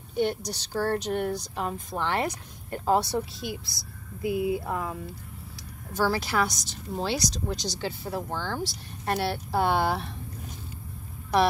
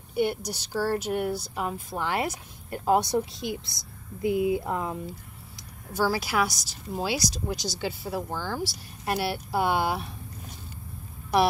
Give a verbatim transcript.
it discourages um, flies. It also keeps the um, vermicast moist, which is good for the worms, and it uh, uh,